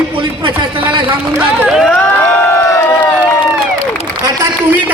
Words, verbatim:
Police प्रशासनाला सांगून जातो. आता तुम्ही